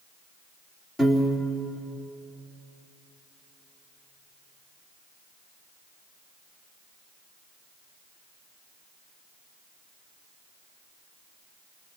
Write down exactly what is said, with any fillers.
(no speech)